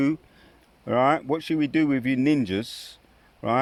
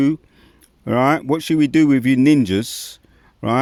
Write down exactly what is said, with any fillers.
Right, what should we do with you ninjas? Right.